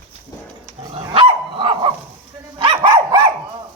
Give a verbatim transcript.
(no speech)